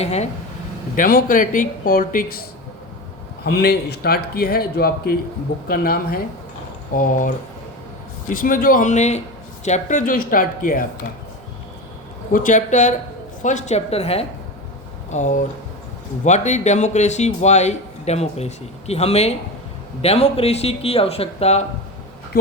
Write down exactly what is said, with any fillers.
हैं democratic politics हमने start किया है, जो आपकी बुक का नाम है। और इसमें जो हमने चैप्टर जो स्टार्ट किया है आपका, वो चैप्टर फर्स्ट चैप्टर है और what is democracy, why democracy, कि हमें डेमोक्रेसी की आवश्यकता